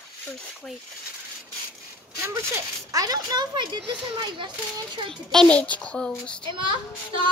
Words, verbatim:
Earthquake. Number six. I don't know if I did this in my wrestling intro today. And it's closed. Emma, stop.